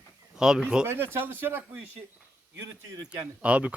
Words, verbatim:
Abi Biz böyle çalışarak bu işi yürütüyoruz yani. Abi